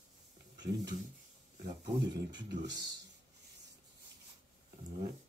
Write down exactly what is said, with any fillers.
Plus doux, la peau devient plus douce. Ouais.